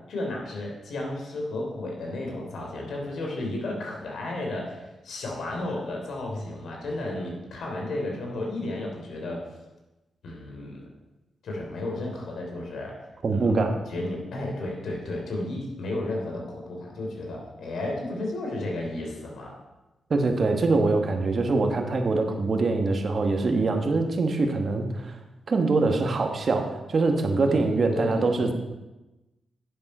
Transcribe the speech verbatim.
这哪是僵尸和鬼的那种造型，这不就是一个可爱的小玩偶的造型吗？真的，你看完这个之后，一点也不觉得，嗯，就是没有任何的，就是恐怖感。觉你，哎，对对对，就一没有任何的恐怖感，就觉得，哎，这不是就是这个意思吗？对对对，这个我有感觉，就是我看泰国的恐怖电影的时候也是一样，就是进去可能更多的是好笑，就是整个电影院大家都是